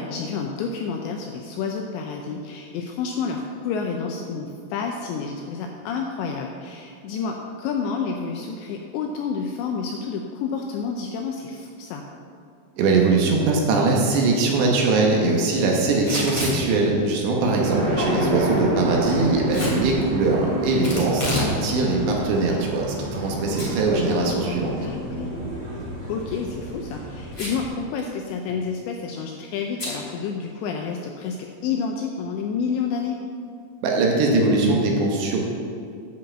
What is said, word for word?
J'ai vu un documentaire sur les oiseaux de paradis et franchement, leurs couleurs et danses m'ont fascinée. J'ai trouvé ça incroyable. Dis-moi, comment l'évolution crée autant de formes et surtout de comportements différents? C'est fou ça. Eh ben, l'évolution passe par la sélection naturelle et aussi la sélection sexuelle. Justement, par exemple, chez les oiseaux de paradis, eh ben, les couleurs et les danses attirent les partenaires, tu vois, ce qui transmet ses traits aux générations suivantes. Ok, c'est fou ça. Et dis-moi, pourquoi est-ce que certaines espèces elles changent très vite alors que d'autres, du coup, elles restent presque identiques pendant des millions d'années? Bah, la vitesse d'évolution dépend surtout